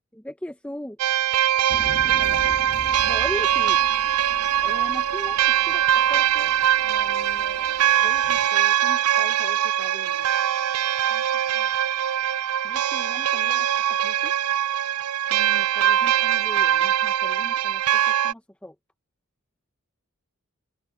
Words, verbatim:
ازيك يا سو؟ بقول لك ايه، آه، انا في موقف كده افتكرته، يعني كويس مش كويسين، كنت عايزه اقول لك عليه يعني. بصي، هو انا كان ليا واحده صاحبتي من المقربين قوي ليا، يعني احنا كان لينا خمستاشر سنه صحاب.